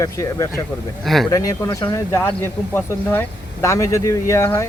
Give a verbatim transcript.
ব্যবসা করবে, ওটা নিয়ে কোনো সমস্যা, যার যেরকম পছন্দ হয়, দামে যদি ইয়া হয়